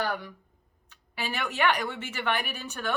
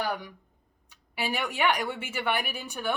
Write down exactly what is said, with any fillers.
Um, and it, yeah, it would be divided into those.